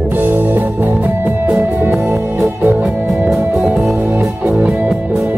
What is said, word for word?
(no speech)